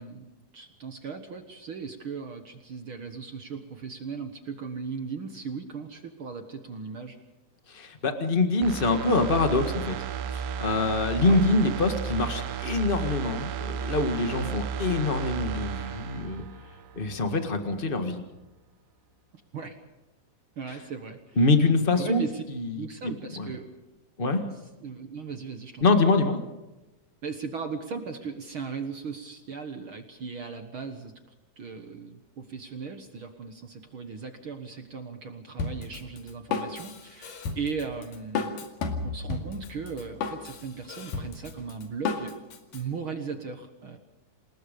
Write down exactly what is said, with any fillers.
Dans ce cas-là, toi, tu sais, est-ce que, heu, tu utilises des réseaux sociaux professionnels un petit peu comme LinkedIn? Si oui, comment tu fais pour adapter ton image? Bah, LinkedIn, c'est un peu un paradoxe, en fait. Heu, LinkedIn, les posts qui marchent énormément, heu, là où les gens font énormément de vues, heu et c'est en fait raconter leur vie. Ouais, ouais, c'est vrai. Mais d'une Ouais, mais façon c'est qui qui paradoxal est parce ouais. que Ouais? s heu, non, vas-y, vas-y, je t'en Non, prie. dis-moi, dis-moi. Beh, c'est paradoxal parce que c'est un réseau social, là, qui est à la base d de professionnel, c'est-à-dire qu'on est censé trouver des acteurs du secteur dans lequel on travaille et échanger des informations et hem, on se rend compte que, heu, en fait, certaines personnes prennent ça comme un blog moralisateur, heu